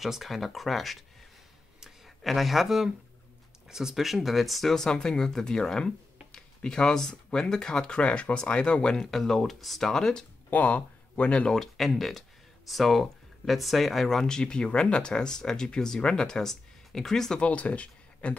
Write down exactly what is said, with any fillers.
just kind of crashed. And I have a suspicion that it's still something with the V R M, because when the card crashed was either when a load started or when a load ended. So let's say I run G P U render test, uh, G P U Z render test, increase the voltage, and